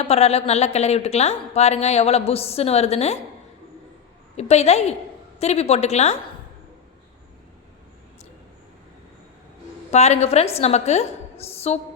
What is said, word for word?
படுற அளவுக்கு நல்லா கிளறி விட்டுக்கலாம். பாருங்கள் எவ்வளோ புஷ்ஷுன்னு வருதுன்னு. இப்போ இதை திருப்பி போட்டுக்கலாம். பாருங்கள் ஃப்ரெண்ட்ஸ், நமக்கு சூப்